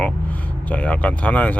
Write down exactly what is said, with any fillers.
자, 약간 탄환상